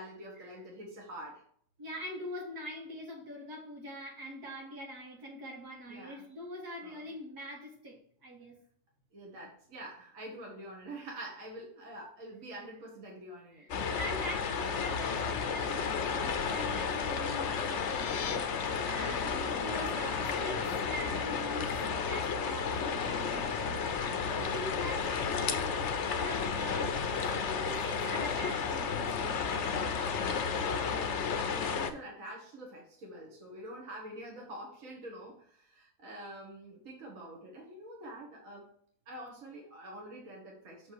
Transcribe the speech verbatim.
reality of the life that hits hard. Yeah, and those nine days of Durga Puja and Dandiya nights and Garba nights, Yeah. those are really Oh. majestic, I guess. Yeah, that's yeah. I do agree on it. I, I will. Uh, I'll be hundred percent agree on it. And that festival is really celebrated in different ways. And those uh, sweets and those festivals also uh, do have different uh, celebrations are attached to those festivals. Are attached to the festival, so we don't have any other option to know um, think about it. And you know that uh, I also I already said that festival